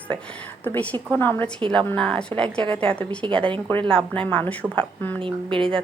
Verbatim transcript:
তো বেশিক্ষণ আমরা ছিলাম না আসলে এক জায়গাতে এত বেশি গ্যাদারিং করে লাভ নাই মানুষও মানে বেড়ে যাচ্ছে